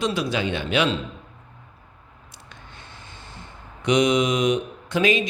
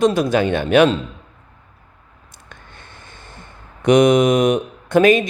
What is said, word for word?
어떤 등장이냐면 그 커네디언